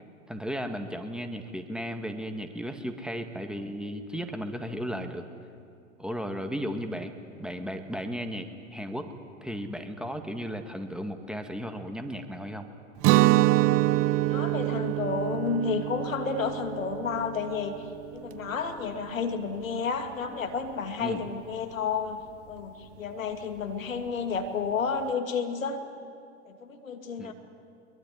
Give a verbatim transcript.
Thành thử ra mình chọn nghe nhạc Việt Nam về nghe nhạc u ét u ca, tại vì thứ nhất là mình có thể hiểu lời được. Ủa rồi rồi ví dụ như bạn bạn bạn bạn nghe nhạc Hàn Quốc thì bạn có kiểu như là thần tượng một ca sĩ hoặc là một nhóm nhạc nào hay không? Nói về thần tượng thì cũng không đến nỗi thần tượng đâu, tại vì như mình nói á, nhạc nào hay thì mình nghe á, nhóm nào có những bài hay Ừ. thì mình nghe thôi. Ừ. Dạo này thì mình hay nghe nhạc của New Jeans á, bạn có biết New Jeans Ừ. không?